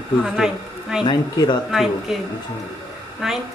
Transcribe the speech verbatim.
Ah, nine. Nine. Nine K रात को. Nine K. Nine